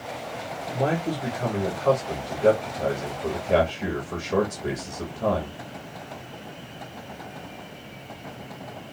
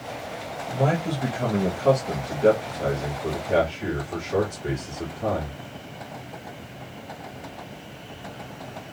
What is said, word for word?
Mike was becoming accustomed to deputizing for the cashier for short spaces of time.